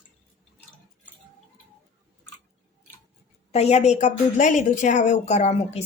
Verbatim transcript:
તો અહીંયા બે કપ દૂધ લઈ લીધું છે, હવે ઉકાળવા મૂકીશ.